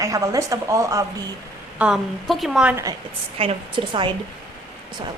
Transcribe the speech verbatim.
I have a list of all of the um, Pokemon. It's kind of to the side, so I'll